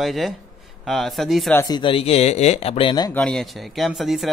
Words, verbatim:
છે સદિશ રાશિ તરીકે એ આપણે એને ગણીએ છીએ. કેમ સદિશ